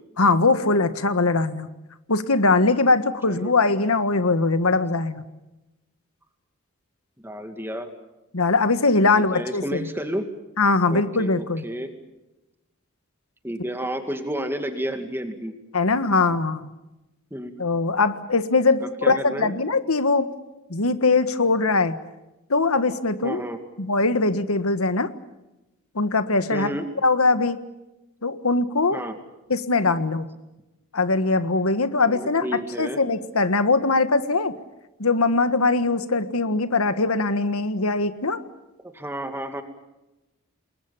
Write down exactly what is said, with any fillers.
हाँ, वो फुल अच्छा वाला डालना। उसके डालने के बाद जो खुशबू आएगी ना, ओए होए होए, बड़ा मजा आएगा। डाल दिया। डाला, अब इसे हिला लो ठीक है, अच्छे इसको से। मिक्स कर लूं? हाँ हाँ, बिल्कुल ओके बिल्कुल। ओके। ठीक है, हाँ खुशबू आने लगी है हल्की हल्की। है ना, हाँ हाँ। हम्म। तो अब इसमें जब अब क्या थोड़ा सा करना है? लगे ना कि वो घी तेल छोड़ रहा है, तो अब इसमें हाँ तुम हाँ। बॉइल्ड वेजिटेबल्स है ना, उनका प्रेशर हम्म हटा हम्म, दिया होगा अभी, तो उनको हाँ। इसमें डाल लो। अगर ये अब हो गई है तो अब चलो इसे ना ठीक अच्छे है। से मिक्स करना है। वो तुम्हारे पास है जो मम्मा तुम्हारी यूज करती होंगी पराठे बनाने में, या एक ना, हाँ हाँ हाँ।